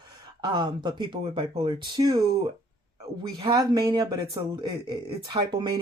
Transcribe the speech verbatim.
Um, but people with bipolar two, we have mania, but it's a it, it's hypomania.